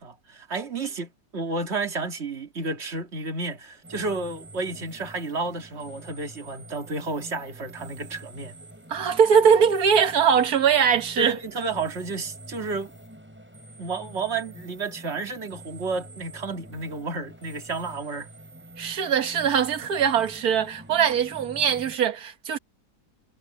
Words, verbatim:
啊。哎，你喜我我突然想起一个吃一个面，就是我以前吃海底捞的时候，我特别喜欢到最后下一份它那个扯面啊，对对对，那个面也很好吃，我也爱吃，特别好吃，就就是往往碗里面全是那个火锅那个汤底的那个味儿，那个香辣味儿。是的，是的，我觉得特别好吃。我感觉这种面就是就是